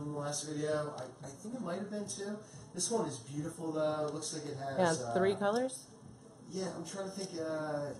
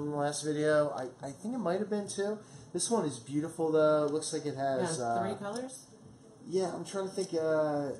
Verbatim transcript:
in the last video. I, I think it might have been two. This one is beautiful though. It looks like it has yeah, three uh, colors. Yeah, I'm trying to think. Uh,